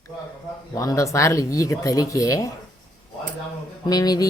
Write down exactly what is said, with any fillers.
వంద సార్లు ఈక తలికే మేము ఇది